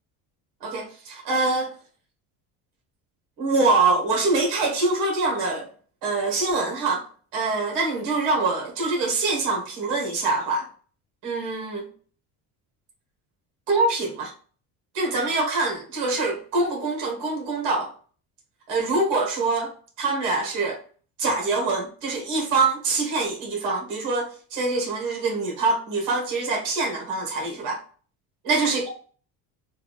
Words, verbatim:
OK，呃，我我是没太听说这样的呃新闻哈，呃，但是你就让我就这个现象评论一下的话，嗯，公平嘛，这个咱们要看这个事儿公不公正、公不公道。呃，如果说他们俩是假结婚，就是一方欺骗一方，比如说现在这个情况就是这个女方女方其实在骗男方的彩礼是吧？那就是